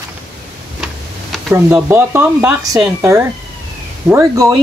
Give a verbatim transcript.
From the bottom back center, we're going